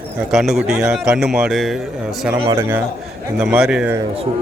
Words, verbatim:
கண்ணுக்குட்டிங்க, கண்ணு மாடு, சென மாடுங்க, இந்த மாதிரி சூ